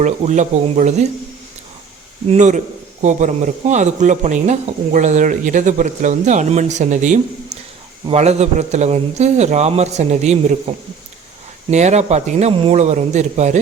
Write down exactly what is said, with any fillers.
உள்ளே போகும் பொழுது இன்னொரு கோபுரம் இருக்கும். அதுக்குள்ளே போனீங்கன்னா உங்களோட இடதுபுறத்தில் வந்து அனுமன் சன்னதியும் வலதுபுறத்தில் வந்து ராமர் சன்னதியும் இருக்கும். நேராக பார்த்தீங்கன்னா மூலவர் வந்து இருப்பார்.